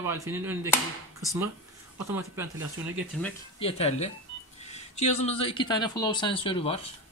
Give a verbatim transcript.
valfinin önündeki kısmı otomatik ventilasyona getirmek yeterli. Cihazımızda iki tane flow sensörü var.